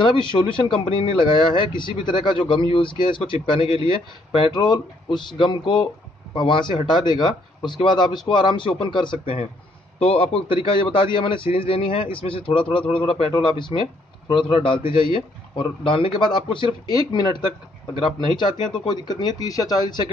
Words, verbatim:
अभी solution company ने लगाया है किसी भी तरह का जो गम यूज़ किया है इसको चिपकाने के लिए, पेट्रोल उस गम को वहाँ से हटा देगा, उसके बाद आप इसको आराम से ओपन कर सकते हैं। तो आपको तरीका ये बता दिया मैंने, सीरीज लेनी है, इसमें से थोड़ा थोड़ा थोड़ा थोड़ा पेट्रोल आप इसमें थोड़ा थोड़ा डालते जाइए और डालने के बाद आपको सिर्फ एक मिनट तक, अगर आप नहीं चाहते हैं तो कोई दिक्कत नहीं है, तीस या चालीस सेकंड